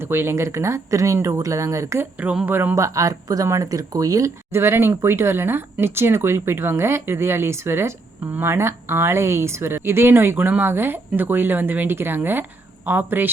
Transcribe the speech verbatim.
இந்த கோயில் எங்கே இருக்குன்னா திருநின்ற ஊரில் தாங்க இருக்குது. ரொம்ப ரொம்ப அற்புதமான திருக்கோயில். இதுவரை நீங்கள் போயிட்டு வரலன்னா நிச்சயம் இந்த கோயிலுக்கு போயிட்டு வாங்க. இதயாலீஸ்வரர் மன ஆலய ஈஸ்வரர். இதய நோய் குணமாக இந்த கோயிலில் வந்து வேண்டிக்கிறாங்க. ஆப்ரேஷன்